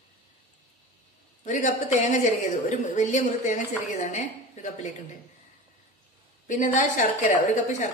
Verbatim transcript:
ഒരു കപ്പ് തേങ്ങ ചിരകിയത്, ഒരു വലിയ മുറി തേങ്ങ ചിരകിയതാണ് ഒരു കപ്പിലേക്കുണ്ട്. പിന്നെ ഇതാ ശർക്കര, ഒരു കപ്പ് ശർക്കര